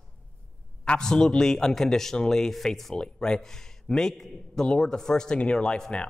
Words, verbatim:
absolutely, unconditionally, faithfully, right? Make the Lord the first thing in your life now.